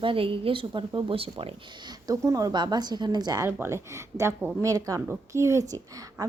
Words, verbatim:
বা রেগে গিয়ে সোফার উপর বসে পড়ে। তখন ওর বাবা সেখানে যায় আর বলে, দেখো মেয়ের কাণ্ড, কী হয়েছে?